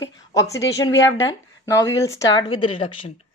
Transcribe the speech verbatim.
Okay, oxidation we have done. Now we will start with the reduction.